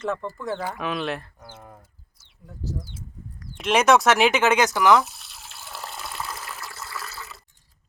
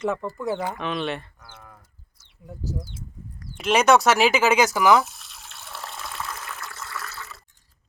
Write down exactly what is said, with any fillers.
ఇట్లా పప్పు కదా. అవునులే ఉండొచ్చు. ఇట్లయితే ఒకసారి నీట్గా కడిగేసుకుందాం.